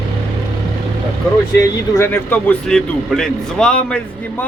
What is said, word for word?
Коротше, я їду вже не в тому сліду, блін, з вами знімаю.